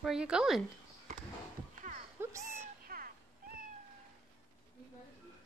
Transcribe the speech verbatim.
Where are you going? Oops.